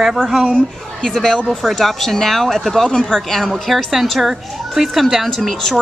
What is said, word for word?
Forever Home. He's available for adoption now at the Baldwin Park Animal Care Center. Please come down to meet Short.